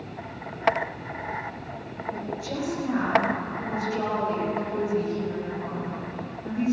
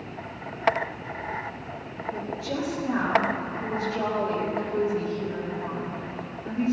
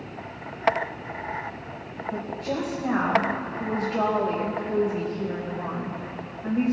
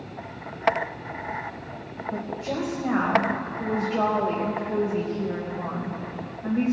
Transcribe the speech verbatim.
But just now, it was jolly and cozy here in the barn, and these